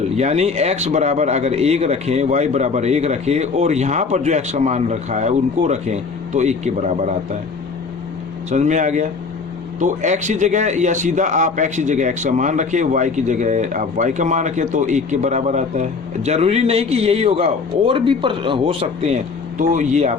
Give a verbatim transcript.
यानी x बराबर अगर एक रखें, y बराबर एक रखें और यहाँ पर जो x का मान रखा है उनको रखें तो एक के बराबर आता है। समझ में आ गया? तो x की जगह या सीधा आप x की जगह x का मान रखें, y की जगह आप y का मान रखें तो एक के बराबर आता है। जरूरी नहीं कि यही होगा, और भी पर हो सकते हैं, तो ये आप